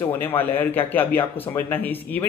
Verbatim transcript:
होने वाला है और क्या क्या अभी आपको समझना है इस इवेंट